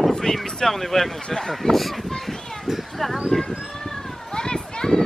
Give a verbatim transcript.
по своїм місцям вони вернуться.